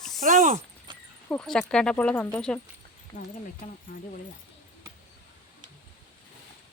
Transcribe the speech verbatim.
ചക്ക കണ്ടപ്പോൾ സന്തോഷം.